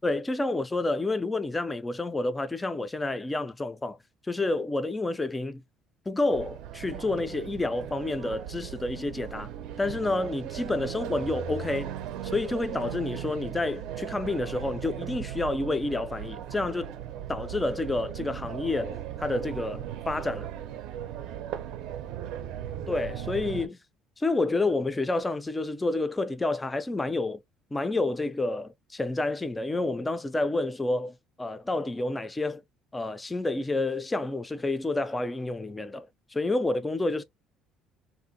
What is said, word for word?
对，就像我说的，因为如果你在美国生活的话，就像我现在一样的状况，就是我的英文水平不够去做那些医疗方面的知识的一些解答，但是呢，你基本的生活你又 OK， 所以就会导致你说你在去看病的时候，你就一定需要一位医疗翻译，这样就导致了这个这个行业它的这个发展了。对，所以所以我觉得我们学校上次就是做这个课题调查，还是蛮有。蛮有这个前瞻性的，因为我们当时在问说，呃，到底有哪些呃新的一些项目是可以做在华语应用里面的。所以，因为我的工作就是